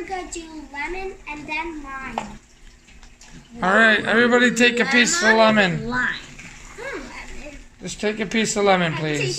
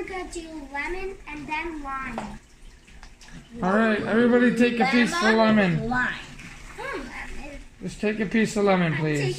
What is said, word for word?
I'm going to do lemon and then lime. All right, everybody take lemon, a piece of lemon. Lime. Just take a piece of lemon, please.